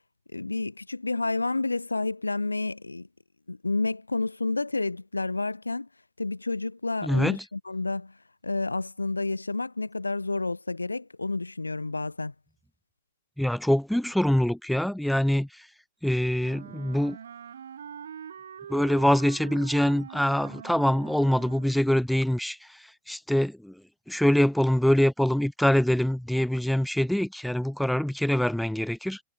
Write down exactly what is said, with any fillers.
E, Bir küçük bir hayvan bile sahiplenmek konusunda tereddütler varken tabii çocukla aynı Evet. zamanda e, aslında yaşamak ne kadar zor olsa gerek onu düşünüyorum bazen. Ya çok büyük sorumluluk ya. Yani eee, bu böyle vazgeçebileceğin, "Aa, tamam olmadı bu bize göre değilmiş. İşte şöyle yapalım, böyle yapalım, iptal edelim" diyebileceğim bir şey değil ki. Yani bu kararı bir kere vermen gerekir.